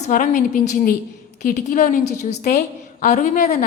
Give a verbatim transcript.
స్వరం వినిపించింది. కిటికీలో నుంచి చూస్తే అరుగు మీద